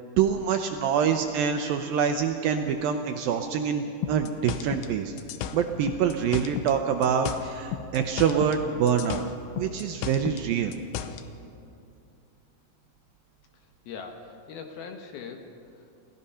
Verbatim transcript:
Too much noise and socializing can become exhausting in a different ways. But people rarely talk about extrovert burnout, which is very real. Yeah, in a friendship,